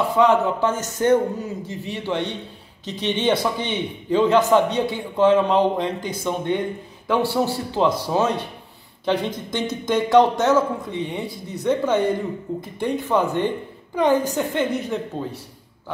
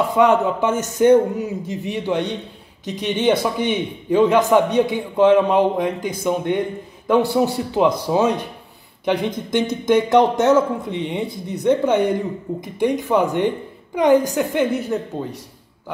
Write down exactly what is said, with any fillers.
safado, apareceu um indivíduo aí que queria, só que eu já sabia que, qual era a, mal, a intenção dele. Então são situações que a gente tem que ter cautela com o cliente, dizer para ele o, o que tem que fazer, para ele ser feliz depois.